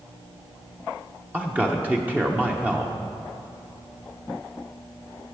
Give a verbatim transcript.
I've got to take care of my health.